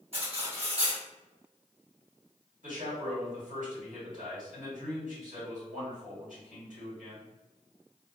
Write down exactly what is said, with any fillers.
The chaperone was the first to be hypnotized, and the dream, she said, was wonderful when she came to again.